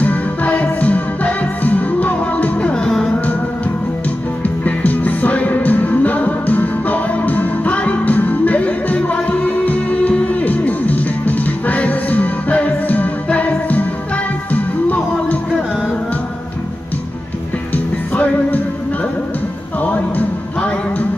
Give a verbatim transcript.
Sorry.